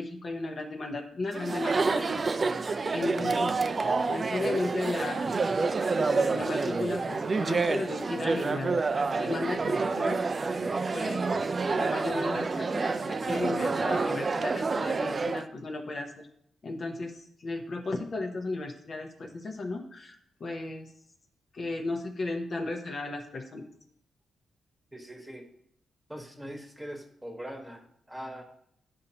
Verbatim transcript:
En México hay una gran demanda, una gran demanda. New Jared. Remember that? Pues no lo puede hacer. Entonces, el propósito de estas universidades, pues es eso, ¿no? Pues que no se queden tan rezagadas las personas. Sí, sí, sí. Entonces me dices que eres poblana. Ah,